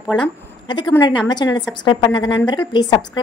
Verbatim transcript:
போகலாம். அதுக்கு முன்னாடி நம்ம சேனலை சப்ஸ்கிரைப் பண்ணாத நண்பர்கள் ப்ளீஸ் சப்ஸ்கிரைப்